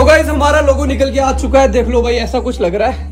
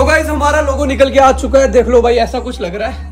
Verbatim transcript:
तो गाइस हमारा लोगो निकल के आ चुका है, देख लो भाई ऐसा कुछ लग रहा है।